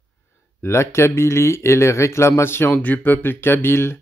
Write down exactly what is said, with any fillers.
La Kabylie et les réclamations du peuple kabyle